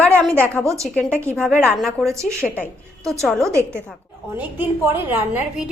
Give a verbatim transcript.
এবারে আমি দেখাবো চিকেনটা কিভাবে রান্না করেছি সেটাই, তো চলো দেখতে থাকো। অনেক দিন পরে রান্নার ভিডিও